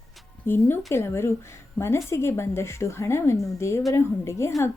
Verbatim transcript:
ಇನ್ನು ಕೆಲವರು ಮನಸ್ಸಿಗೆ ಬಂದಷ್ಟು ಹಣವನ್ನು ದೇವರ ಹುಂಡಿಗೆ ಹಾಕುತ್ತಾರೆ.